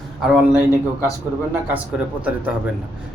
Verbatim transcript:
আর অনলাইনে কেউ কাজ করবেন না, কাজ করে প্রতারিত হবেন না।